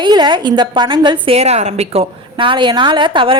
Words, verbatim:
கையில் இந்த பணங்கள் சேர ஆரம்பிக்கும். நாளைய நாளை தவற